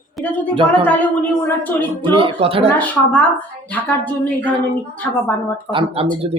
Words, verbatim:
এটা যদি বলা তাহলে উনি ওনার চরিত্র ওনার স্বভাব ঢাকার জন্য এই ধরনের মিথ্যা বা বানোয়াট কথা আমি যদি